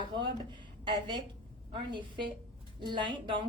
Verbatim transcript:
robe avec un effet lin, donc